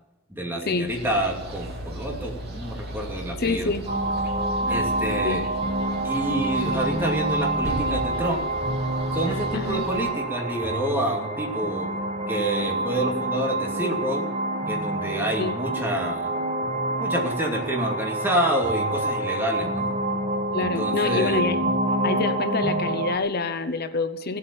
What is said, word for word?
de la Sí, señorita Comporoto, no recuerdo el sí, apellido. sí, Este, y ahorita viendo las políticas de Trump, son ese tipo de políticas. Liberó a un tipo que fue de los fundadores de Silk Road, que es donde hay sí, mucha, mucha cuestión del crimen organizado y cosas ilegales, ¿no? claro. No, y bueno, y Entonces, ahí, ahí te das cuenta de la calidad de la, de la producción